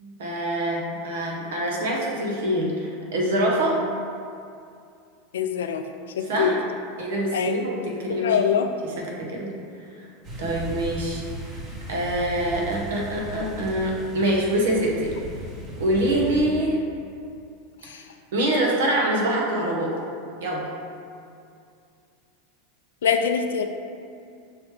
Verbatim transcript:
آه آه انا سمعت كتير فيه. الزرافة. الزرافة، شفتي؟ صح؟ ايه ده، بس ايوه، ما ما بتتكلمش شاء ليه؟ الله. انتي ساكتة كده. طيب ماشي. آه آه آه آه آه. آه. ماشي، بصي يا ستي، قوليلي مين اللي اخترع المصباح الكهربائي؟ يلا. لا، اديني اختيار.